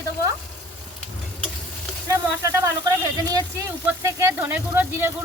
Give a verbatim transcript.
দেবো। মশলাটা ভালো করে ভেজে নিয়েছি, উপর থেকে ধনে গুঁড়ো, জিরে গুঁড়ো